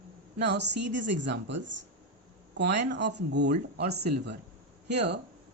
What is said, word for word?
Now see these examples. Coin of gold or silver. Here